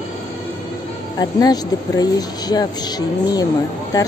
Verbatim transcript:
Однажды, проезжавший мимо торговца,